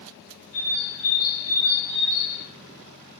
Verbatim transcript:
(no speech)